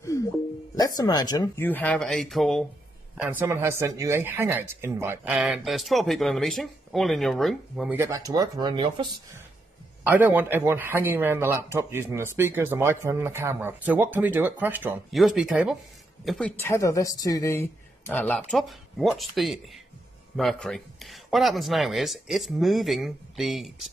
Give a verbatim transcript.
Let's imagine you have a call and someone has sent you a Hangout invite, and there's twelve people in the meeting, all in your room. When we get back to work and we're in the office, I don't want everyone hanging around the laptop using the speakers, the microphone and the camera. So what can we do at Crestron? U S B cable. If we tether this to the uh, laptop, watch the Mercury. What happens now is it's moving the